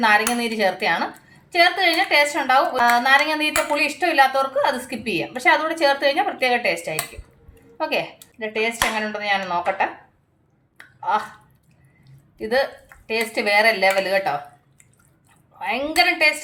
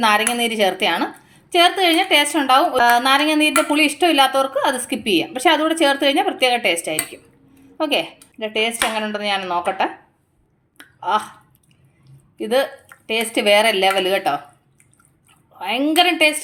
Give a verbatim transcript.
നാരങ്ങ നീര് ചേർത്തയാണ്. ചേർത്ത് കഴിഞ്ഞാൽ ടേസ്റ്റ് ഉണ്ടാവും. നാരങ്ങ നീരിൻ്റെ പുളി ഇഷ്ടമില്ലാത്തവർക്ക് അത് സ്കിപ്പ് ചെയ്യാം. പക്ഷേ അതുകൂടെ ചേർത്ത് കഴിഞ്ഞാൽ പ്രത്യേക ടേസ്റ്റ് ആയിരിക്കും. ഓക്കെ, ഇതിൻ്റെ ടേസ്റ്റ് എങ്ങനെ ഉണ്ടെന്ന് ഞാൻ നോക്കട്ടെ. ആ ഇത് ടേസ്റ്റ് വേറെ ലെവൽ കേട്ടോ, ഭയങ്കര ടേസ്റ്റ്.